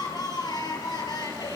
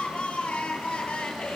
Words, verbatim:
(no speech)